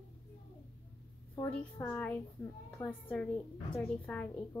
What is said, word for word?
forty-five plus thirty, thirty-five equals